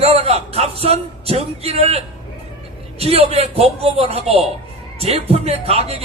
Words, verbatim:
우리나라가 값싼 전기를 기업에 공급을 하고 제품의 가격이